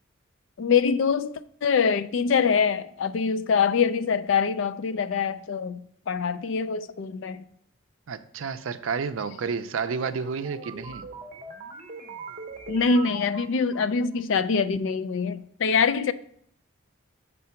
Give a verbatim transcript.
मेरी दोस्त टीचर है। अभी उसका अभी अभी सरकारी नौकरी लगा है, तो पढ़ाती है वो स्कूल में। अच्छा, सरकारी नौकरी। शादी वादी हुई है कि नहीं? नहीं नहीं, अभी भी अभी उसकी शादी अभी नहीं हुई है, तैयारी चल।